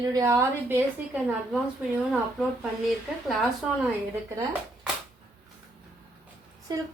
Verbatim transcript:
என்னுடைய ஆரி பேசிக் and advance video நான் upload பண்ணியிருக்கேன். கிளாஸும் நான் எடுக்கிறேன். சில்க்